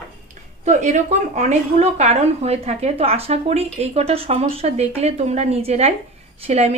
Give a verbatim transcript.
তো এরকম অনেকগুলো কারণ হয়ে থাকে। তো আশা করি এই কটা সমস্যা দেখলে তোমরা নিজেরাই সেলাই